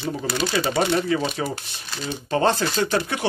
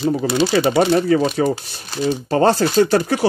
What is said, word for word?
namų guminukai dabar netgi vot jau pavasaris, tarp kitko